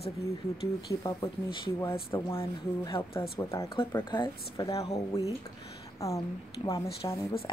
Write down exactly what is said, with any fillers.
Those of you who do keep up with me, she was the one who helped us with our clipper cuts for that whole week um, while Miss Johnny was